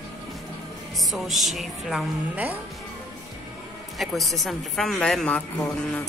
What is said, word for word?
sushi flambè, e questo è sempre flambè ma con